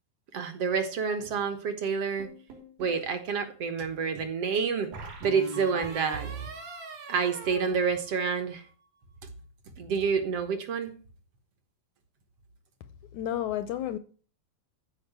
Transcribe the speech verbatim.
Uh, the restaurant song for Taylor. Wait, I cannot remember the name, but it's the one that I stayed on the restaurant. Do you know which one? No, I don't remember.